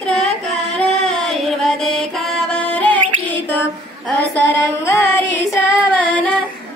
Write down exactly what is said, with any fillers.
चित्रकार इर्वदे कावर कितो असरंगारी श्रवण